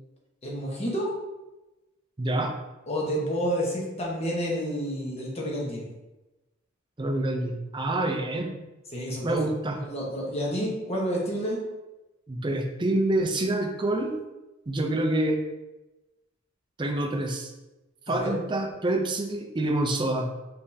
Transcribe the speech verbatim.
¿El mojito? ¿Ya? ¿O te puedo decir también el, el Tropical Gin? Tropical Gin. Ah, bien. Sí, eso me gusta. Lo, lo, ¿y a ti? ¿Cuál bebestible? Bebestible sin alcohol. Yo creo que tengo tres. Fanta, Pepsi y limón soda.